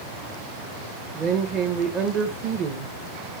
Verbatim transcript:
Then came the underfeeding.